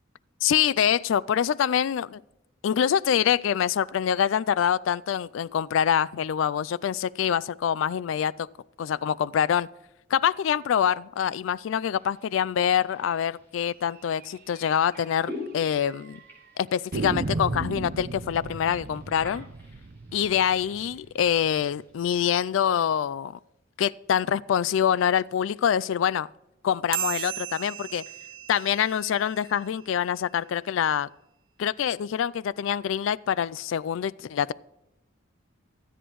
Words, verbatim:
Sí, de hecho, por eso también, incluso te diré que me sorprendió que hayan tardado tanto en, en comprar a Hello Babos. Yo pensé que iba a ser como más inmediato, co- cosa como compraron. Capaz querían probar, ah, imagino que capaz querían ver a ver qué tanto éxito llegaba a tener eh, específicamente con Hazbin Hotel, que fue la primera que compraron. Y de ahí, eh, midiendo qué tan responsivo no era el público, decir, bueno, compramos el otro también, porque también anunciaron de Hazbin que iban a sacar, creo que la, creo que dijeron que ya tenían Greenlight para el segundo y la